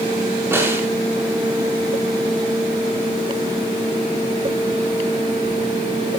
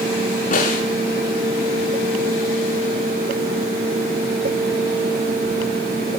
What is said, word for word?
(no speech)